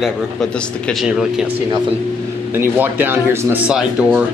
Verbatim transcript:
Whatever, but this is the kitchen, you really can't see nothing. Then you walk down, here's in the side door.